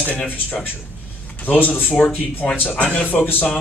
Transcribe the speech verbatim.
and infrastructure. Those are the four key points that I'm going to focus on.